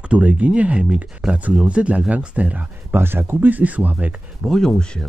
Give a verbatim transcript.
w której ginie chemik pracujący dla gangstera. Basia, Kubis i Sławek boją się,